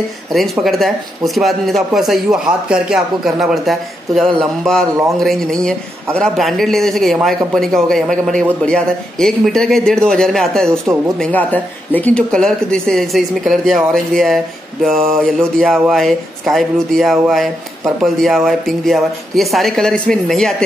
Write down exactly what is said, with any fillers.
Range पकड़ता है। उसके बाद नहीं तो आपको ऐसा यू हाथ करके आपको करना पड़ता है, तो ज़्यादा लंबा लॉन्ग रेंज नहीं है। अगर आप ब्रांडेड ले जैसे कि एम आई कंपनी का होगा, एम आई कंपनी का बहुत बढ़िया आता है, एक मीटर का डेढ़ दो हज़ार में आता है दोस्तों, बहुत महंगा आता है। लेकिन जो कलर जैसे इसमें कलर दिया है, ऑरेंज दिया है, येलो दिया हुआ है, स्काई ब्लू दिया हुआ है, पर्पल दिया हुआ है, पिंक दिया हुआ है, तो ये सारे कलर इसमें नहीं आते।